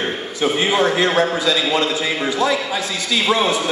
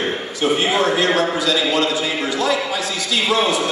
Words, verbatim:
So if you are here representing one of the chambers, like I see Steve Rose.